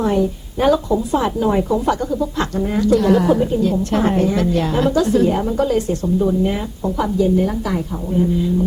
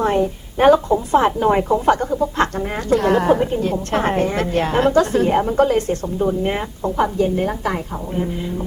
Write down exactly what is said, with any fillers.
หน่อยนะแล้วขมฝาดหน่อยขมฝาดก็คือพวกผักนะส่วนใหญ่แล้วคนไม่กินขมฝาดเลยนะแล้วมันก็เสียมันก็เลยเสียสมดุลเนี่ยของความเย็นในร่างกายเขาเนี่ย